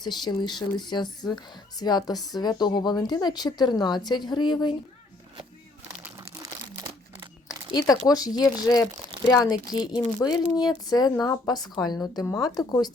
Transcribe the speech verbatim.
Це ще лишилися з свята Святого Валентина, чотирнадцять гривень. І також є вже пряники імбирні, це на пасхальну тематику. Ось